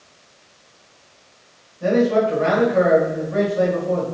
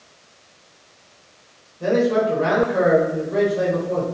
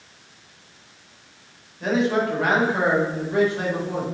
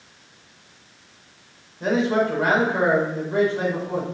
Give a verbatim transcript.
Then they swept around the curve, and the bridge lay before them.